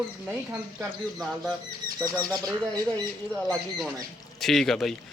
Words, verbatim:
ਨਹੀਂ ਖਾਂਦੀ ਕਰਦੀ ਨਾਲ ਦਾ ਤਾਂ ਚੱਲਦਾ, ਪਰ ਇਹਦਾ ਇਹਦਾ ਇਹਦਾ ਅਲੱਗ ਹੀ ਗੁਣ ਹੈ। ਠੀਕ ਆ ਬਾਈ।